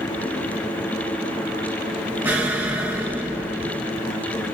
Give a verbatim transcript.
(no speech)